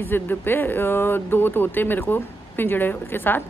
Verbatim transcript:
जिद पे दो तोते मेरे को पिंजड़े के साथ